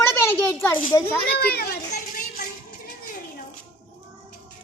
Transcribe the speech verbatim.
కూడా పేన గేట్ కాడికి తెలుసా